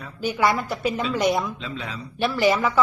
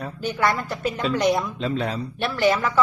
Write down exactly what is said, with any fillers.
เด็กหลายมันจะเป็นแหลมแหลมแหลมแหลมแหลมแล้วก็